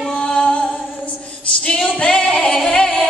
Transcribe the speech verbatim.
was still there.